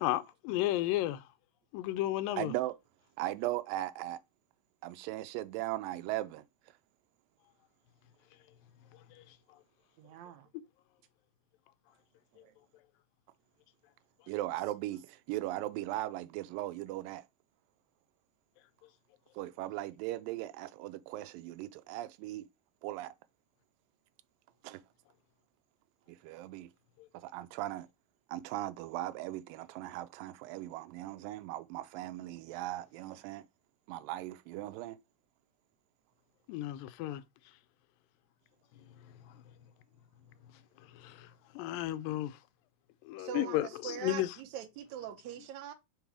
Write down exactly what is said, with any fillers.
Uh, yeah, yeah. We can do it whenever. I know, I know. I, I, I'm saying shut down at eleven. Yeah. You know, I don't be, you know, I don't be live like this long. You know that. So if I'm like them, they can ask other questions. You need to ask me for that. You feel me? Because I'm trying to, I'm trying to derive everything. I'm trying to have time for everyone. You know what I'm saying? My my family, yeah. You know what I'm saying? My life. You know what I'm saying? That's a fact. All right, bro. So on the square, you said keep the location on?